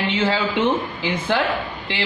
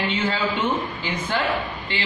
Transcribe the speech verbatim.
and you have to insert table.